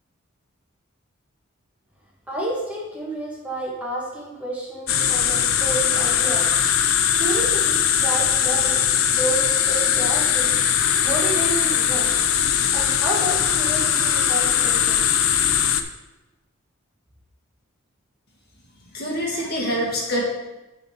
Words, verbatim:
I stay curious by asking questions and exploring ideas. Curiosity drives learning, those enthusiastic, motivating results. And how does curiosity help thinking? Curiosity helps cut